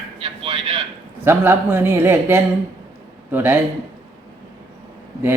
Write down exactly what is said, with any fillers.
อย่าป่วยเด้อสำหรับมือนี้เลขเด่นตัวใด